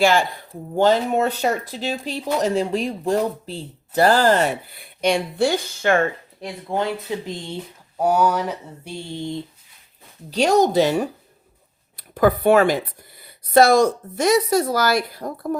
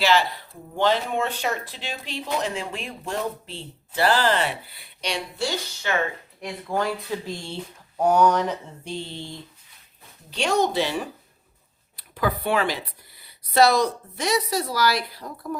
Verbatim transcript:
Got one more shirt to do, people, and then we will be done. And this shirt is going to be on the Gildan Performance. So this is like, oh, come on.